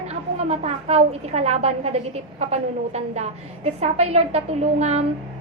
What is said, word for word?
Apo nga matakaw iti kalaban kadagiti kapanunutan da. Ket sapay Lord katulungam